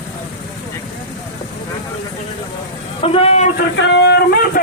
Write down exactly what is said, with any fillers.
ਪੰਜਾਬ ਸਰਕਾਰ